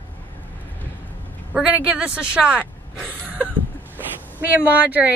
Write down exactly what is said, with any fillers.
We're gonna give this a shot. Me and Madre.